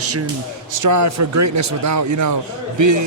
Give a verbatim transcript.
Shouldn't strive for greatness without, you know, being